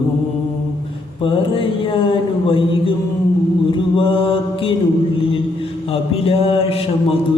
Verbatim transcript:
പറയാൻ വൈകും ഒരു വാക്കിനുള്ളിൽ അഭിലാഷമധു